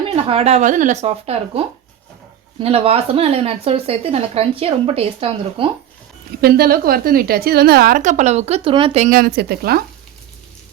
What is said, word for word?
நல்லா ஹார்டாகாது, நல்லா சாஃப்டாக இருக்கும். நல்லா வாசமாக நல்லா நட்ஸோடு சேர்த்து நல்லா க்ரன்ச்சியாக ரொம்ப டேஸ்ட்டாக வந்துருக்கும். இப்போ இந்த அளவுக்கு வறுத்து விட்டாச்சு. இது வந்து அரைக்கப் அளவுக்கு துருவன தேங்காய் சேர்த்துக்கலாம்.